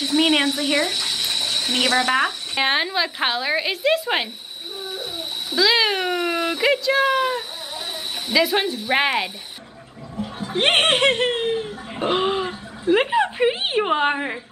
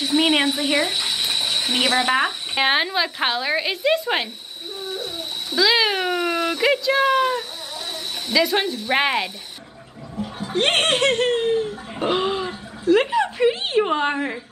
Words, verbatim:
It's me and Ansley here. Gonna give her a bath. And what color is this one? Blue. Good job. This one's red. Look how pretty you are.